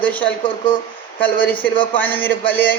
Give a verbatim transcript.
దోషాల కొరకు కల్వరి శిలువ పైన మీరు బలి